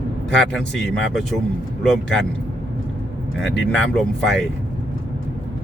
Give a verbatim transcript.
ธาตุทั้งสี่มาประชุมร่วมกันนะดินน้ำลมไฟ